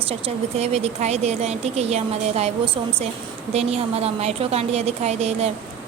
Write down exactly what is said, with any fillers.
Structure बिखरे हुए दिखाई दे रहे हैं। ठीक है, ये हमारे राइबोसोम्स है। देन ये हमारा माइटोकॉन्ड्रिया दिखाई दे रहा है।